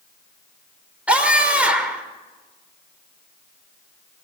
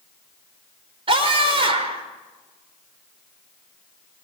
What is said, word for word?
(no speech)